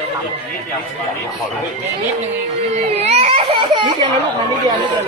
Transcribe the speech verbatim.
นิดเดียวนิดนึงนิดเดียวนะลูกนิดเดียวนิดเดียว